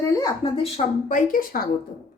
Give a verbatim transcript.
চ্যানেলে আপনাদের সবাইকে স্বাগত।